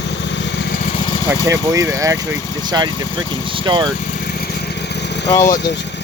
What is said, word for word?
I can't believe it actually decided to freaking start. I'll let those